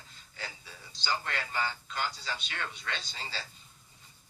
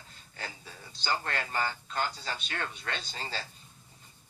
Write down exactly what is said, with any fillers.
And uh, somewhere in my conscience, I'm sure it was registering that